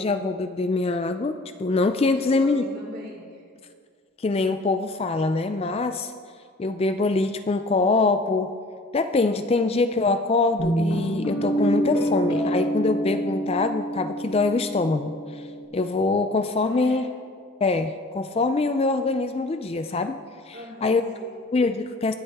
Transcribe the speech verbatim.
Já vou beber minha água, tipo, não quinhentos Eu mililitros, também. que nem o povo fala, né? Mas eu bebo ali, tipo, um copo. Depende, tem dia que eu acordo e eu tô com muita fome. Aí quando eu bebo muita água, acaba que dói o estômago. Eu vou conforme, é, conforme o meu organismo do dia, sabe? Aí Aham, eu, sei. eu peço